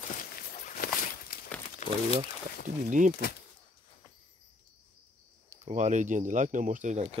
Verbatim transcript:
Foi, ó, tá tudo limpo. O varejinho de lá que eu mostrei naquela.